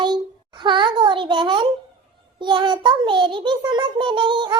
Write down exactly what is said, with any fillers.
हाँ गौरी बहन, यह तो मेरी भी समझ में नहीं